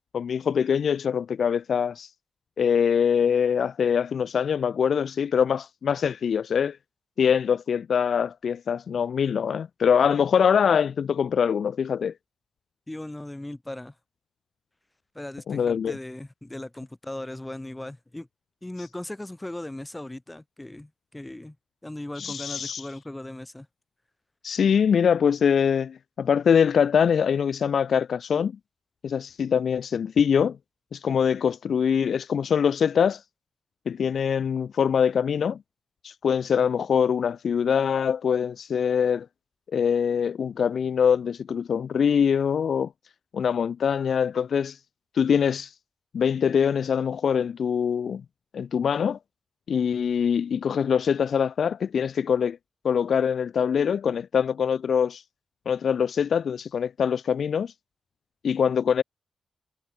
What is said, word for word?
con mi hijo pequeño he hecho rompecabezas eh, hace, hace unos años, me acuerdo, sí, pero más, más sencillos, ¿eh? cien, doscientas piezas, no, mil no, ¿eh? Pero a lo mejor ahora intento comprar alguno, fíjate. Y uno de mil para, para despejarte de, de la computadora es bueno igual. Y, y me aconsejas un juego de mesa ahorita, que, que ando igual con ganas de jugar un juego de mesa. Sí, mira, pues eh, aparte del Catán hay uno que se llama Carcassonne, es así también sencillo, es como de construir, es como son losetas que tienen forma de camino, pueden ser a lo mejor una ciudad, pueden ser eh, un camino donde se cruza un río, una montaña, entonces tú tienes veinte peones a lo mejor en tu, en tu mano y, y coges losetas al azar que tienes que colectar colocar en el tablero y conectando con otros con otras losetas donde se conectan los caminos y cuando conectas